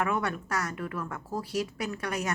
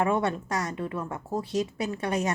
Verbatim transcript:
โรคใบลูกตาลดูดวงแบบคู่คิดเป็นกัลยา